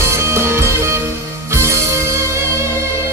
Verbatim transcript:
(no speech)